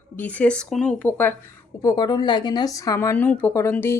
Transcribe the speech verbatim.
বিশেষ কোনো উপকার উপকরণ লাগে না, সামান্য উপকরণ দিয়ে